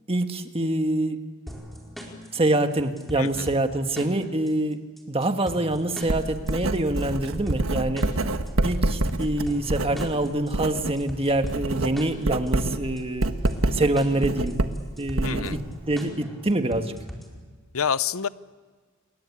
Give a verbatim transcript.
ilk e, seyahatin, yalnız seyahatin seni e, daha fazla yalnız seyahat etmeye de yönlendirdi mi? Yani ilk e, seferden aldığın haz seni diğer e, yeni yalnız e, serüvenlere diyeyim e, itti, itti mi birazcık? Ya aslında